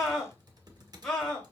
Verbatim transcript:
Ah! Ah!